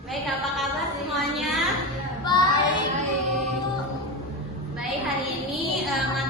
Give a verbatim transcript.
Baik, apa kabar semuanya? Baik, Bu. Baik, hari ini uh,